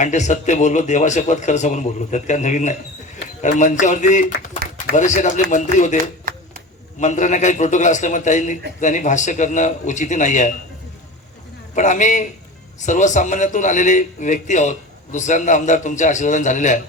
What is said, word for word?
आणि ते सत्य बोललो, देवाशपथ खरं सांगून बोललो, त्यात काय नवीन नाही. कारण मंचावरती बरेचसे आपले मंत्री होते, मंत्र्यांना काही प्रोटोकॉल असल्यामुळे त्यांनी त्यांनी भाष्य करणं उचित नाही आहे. पण आम्ही सर्वसामान्यातून आलेले व्यक्ती आहोत, दुसऱ्यांदा आमदार तुमच्या आशीर्वादाने झालेले आहे.